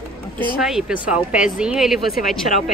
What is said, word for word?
Okay. Isso aí, pessoal. O pezinho, ele, você vai tirar o pé